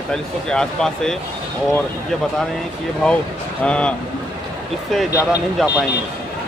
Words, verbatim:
पैंतालीस सौ के आसपास है और ये बता रहे हैं कि ये भाव इससे ज़्यादा नहीं जा पाएंगे।